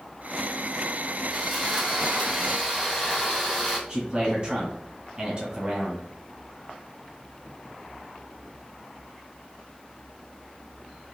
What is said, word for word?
She played her trump, and it took the round.